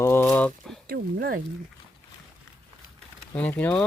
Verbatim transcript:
จุ่มเลยนี่พี่น้อง